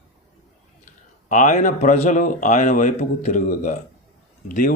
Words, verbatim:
ఆయన ప్రజలు ఆయన వైపుకు తిరుగుగా దేవుడు